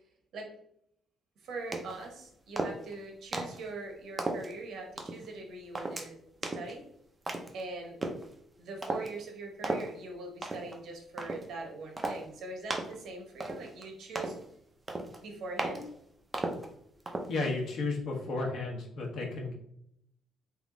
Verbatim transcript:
like for us, you have to choose your your career. You have to choose the degree you want to study, and the four years of your career you will be studying just for that one thing. So is that the same for you? Like you choose beforehand? Yeah, you choose beforehand, but they can